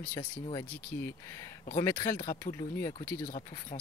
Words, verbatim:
Monsieur Asselineau a dit qu'il remettrait le drapeau de l'ONU à côté du drapeau français.